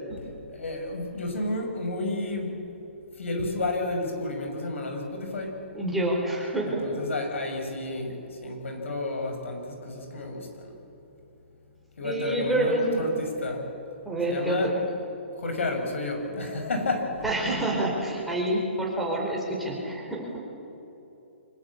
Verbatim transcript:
Eh, yo soy muy, muy fiel usuario del descubrimiento semanal de Spotify. Yo. Entonces ahí sí, sí encuentro bastantes cosas que me gustan. Igual te recomiendo otro artista. Se llama Jorge Argo, soy yo. Ahí, por favor, escuchen.